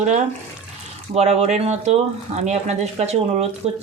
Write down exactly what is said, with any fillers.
বরাবরের মতো আমি আপনাদের কাছে অনুরোধ করছি